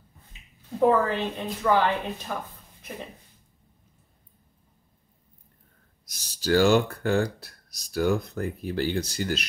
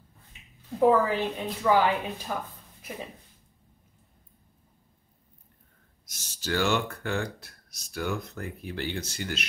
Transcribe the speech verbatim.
boring and dry and tough chicken. Still cooked, still flaky, but you can see the